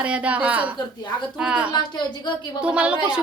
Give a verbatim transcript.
तुम्हाला नको